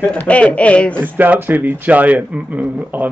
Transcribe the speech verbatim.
It is. It's absolutely giant on